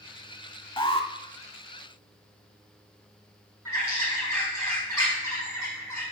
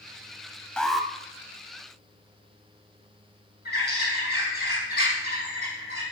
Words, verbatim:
(no speech)